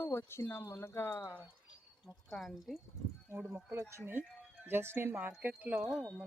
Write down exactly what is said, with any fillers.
వచ్చిన మునగ మొక్క అండి, మూడు మొక్కలు వచ్చినాయి. జస్ట్ నేను మార్కెట్లో